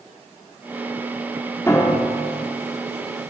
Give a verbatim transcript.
(no speech)